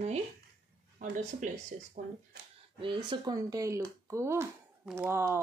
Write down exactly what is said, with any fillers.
Orders place చేసుకోండి. వేసుకుంటే look wow.